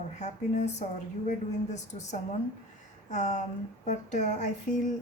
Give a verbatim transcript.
happiness, or you were doing this to someone, um, but uh, I feel